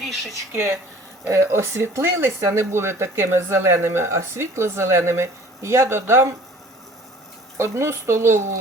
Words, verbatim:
трішечки освітлилися, не були такими зеленими, а світло-зеленими, я додам одну столову